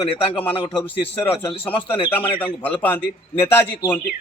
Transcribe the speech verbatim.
नेता मानक ठार शीर्ष अच्छा समस्त नेता मैंने भल पाती नेताजी कहते।